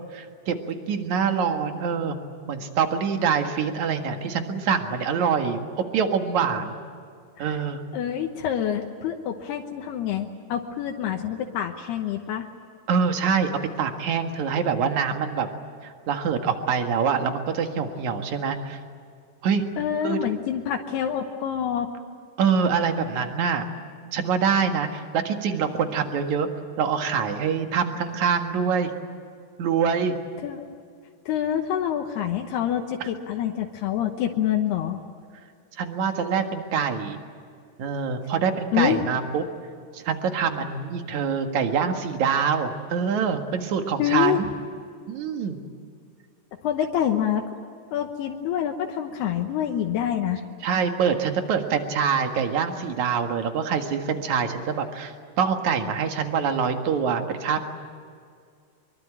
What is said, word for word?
เก็บไว้กินหน้าร้อนเออเหมือนสตรอเบอรี่ไดฟิตอะไรเนี่ยที่ฉันเพิ่งสั่งมาเนี่ยอร่อยอบเปรี้ยวอมหวานเออเอ้ยเธอพืชอบแห้งฉันทำไงเอาพืชมาฉันก็ไปตากแห้งงี้ปะเออใช่เอาไปตากแห้งเธอให้แบบว่าน้ำมันแบบระเหิดออกไปแล้วอะแล้วมันก็จะเหี่ยวเหี่ยวใช่ไหมเฮ้ยเอเอออเหมือนกินผักแคลอบกรอบเอออะไรแบบนั้นน่ะฉันว่าได้นะแล้วที่จริงเราควรทำเยอะๆเราเอาขายให้ทำข้างๆด้วยรวยเธอเธอถ้าเราขายให้เขาเราจะเก็บอะไรจากเขาอ่ะเก็บเงินเหรอฉันว่าจะแลกเป็นไก่เออพอได้เป็นไก่เฮ้ยมาปุ๊บฉันจะทำอันนี้อีกเธอไก่ย่างสี่ดาวเออเป็นสูตรของเฮ้ยฉันอืมแต่พอได้ไก่มาแล้วก็เรากินด้วยแล้วก็ทำขายด้วยอีกได้นะใช่เปิดฉันจะเปิดแฟรนไชส์ไก่ย่างสี่ดาวเลยแล้วก็ใครซื้อแฟรนไชส์ฉันจะแบบต้องเอาไก่มาให้ฉันวันละร้อยตัวเป็นค่า